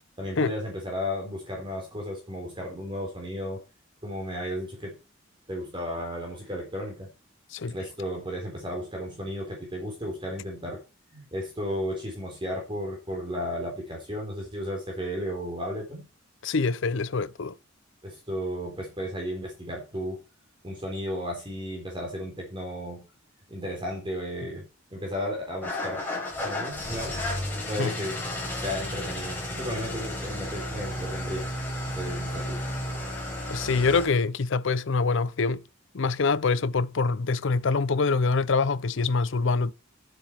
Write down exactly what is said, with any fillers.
También podrías empezar a buscar nuevas cosas, como buscar un nuevo sonido, como me habías dicho que te gustaba la música electrónica. Sí. Esto, podrías empezar a buscar un sonido que a ti te guste, buscar, intentar esto, chismosear por, por la, la aplicación. No sé si usas F L o Ableton. Sí, F L sobre todo. Esto, pues puedes ahí investigar tú un sonido así, empezar a hacer un tecno interesante, eh, empezar a buscar sonidos, claro, puede que sea entretenido. Esto también es una entretenido. Pues sí, yo creo que quizá puede ser una buena opción. Más que nada por eso, por, por desconectarlo un poco de lo que hago en el trabajo, que sí es más urbano